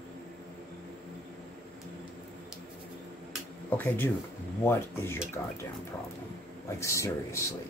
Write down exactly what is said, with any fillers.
Okay, dude, what is your goddamn problem? Like, seriously.